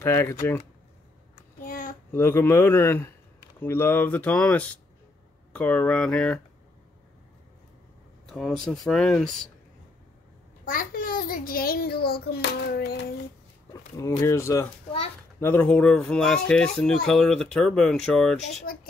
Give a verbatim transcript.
packaging. Yeah. Locomotoring. We love the Thomas car around here. Thomas and Friends. Last one was the James Locomotoring. Oh, here's a, another holdover from last Daddy, case, the new what? color of the Turbo Charged.